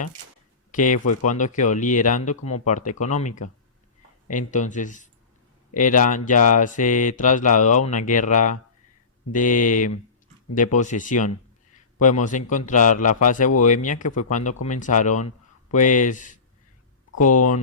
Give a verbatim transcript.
que fue cuando quedó liderando como parte económica. Entonces era, ya se trasladó a una guerra de, de posesión. Podemos encontrar la fase bohemia, que fue cuando comenzaron pues con